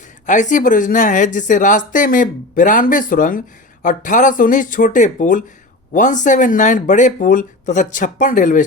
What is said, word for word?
ऐसी परियोजना है जिससे रास्ते में बिरानवे सुरंग, अठारह सौ उन्नीस छोटे पुल, एक सौ उन्यासी बड़े पुल तथा छप्पन रेलवे